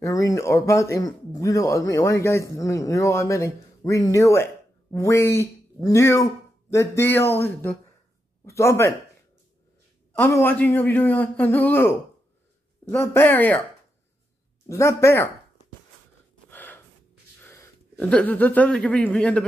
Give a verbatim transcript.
Re- or about the, you know, I mean, why you guys, you know, I'm meaning, renew it. Renew the deal. The, something. I've been watching you be doing on, on Hulu. There's not fair here. It's not fair. It doesn't give me the end of it.